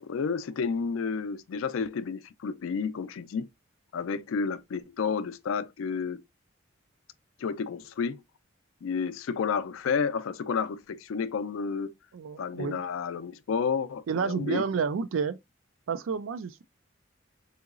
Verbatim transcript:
Euh, c'était une, euh, déjà, ça a été bénéfique pour le pays, comme tu dis, avec euh, la pléthore de stades que, qui ont été construits. Et ce qu'on a refait, enfin, ce qu'on a réfectionné comme euh, Fandena, oui. l'Omnisport. Et là, j'oublie même les routes, hein, parce que moi, je suis.